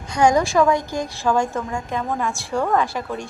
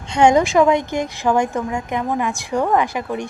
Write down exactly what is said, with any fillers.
Hello সবাইকে, সবাই তোমরা কেমন আছো? আশা করি